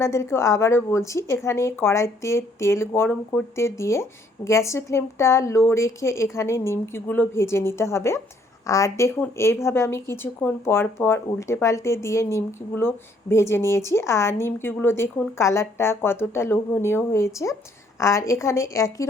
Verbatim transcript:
আপনাদেরকেও আবারও বলছি, এখানে কড়াইতে তেল গরম করতে দিয়ে গ্যাসের ফ্লেমটা লো রেখে এখানে নিমকিগুলো ভেজে নিতে হবে। আর দেখুন এইভাবে আমি কিছুক্ষণ পর পর উল্টে পাল্টে দিয়ে নিমকিগুলো ভেজে নিয়েছি। আর নিমকিগুলো দেখুন কালারটা কতটা লোভনীয় হয়েছে। আর এখানে একই